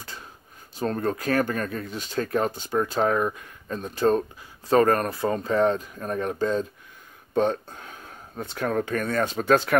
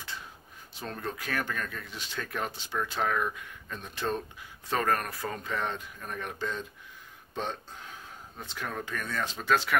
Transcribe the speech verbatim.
So when we go camping, I can just take out the spare tire and the tote, throw down a foam pad, and I got a bed. But that's kind of a pain in the ass. But that's kind of